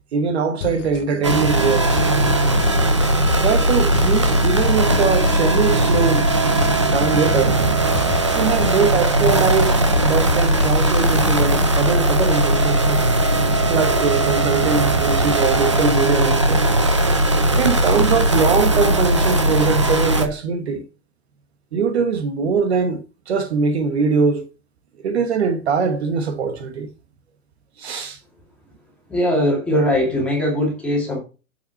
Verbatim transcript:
even outside the entertainment world. Try to use even if the schedule slow down later. You have great expertise that can translate into your other other interests like uh, consulting, coaching, or local media expert. In terms of long-term financial growth and career flexibility, YouTube is more than just making videos. It is an entire business opportunity. Yeah, you're right. You make a good case